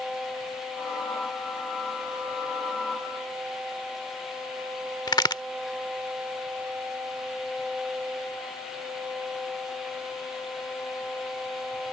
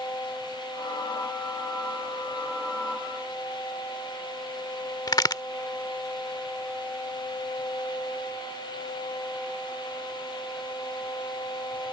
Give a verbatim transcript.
(no speech)